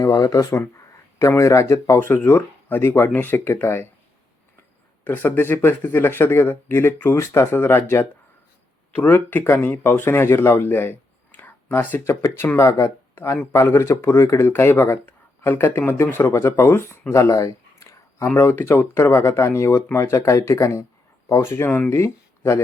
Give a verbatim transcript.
वागत असून त्यामुळे राज्यात पावसाचा जोर अधिक वाढण्याची शक्यता आहे. तर सध्याची परिस्थिती लक्षात घेता गेले चोवीस तासात राज्यात तुरळक ठिकाणी पावसाने हजेरी लावलेली आहे. नाशिकच्या पश्चिम भागात आणि पालघरच्या पूर्वेकडील काही भागात हलका ते मध्यम स्वरूपाचा पाऊस झाला आहे. अमरावतीच्या उत्तर भागात आणि यवतमाळच्या काही ठिकाणी पावसाची नोंदी झाली.